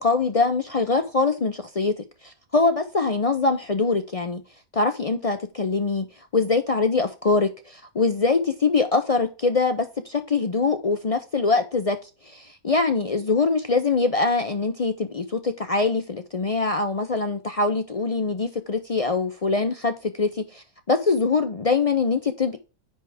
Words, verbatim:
قوي ده مش هيغيّر خالص من شخصيتِك، هو بس هينظّم حضورِك، يعني تعرفي إمتى تتكلّمي وإزاي تعرضي أفكارِك وإزاي تسيبي أثرِك كده بس بشكل هدوء وفي نفس الوقت ذكي. يعني الظهور مش لازم يبقى إن أنتِ تبقي صوتِك عالي في الاجتماع أو مثلًا تحاولي تقولي إن دي فكرتي أو فلان خَد فكرتي، بس الظهور دايمًا إن أنتِ تبقي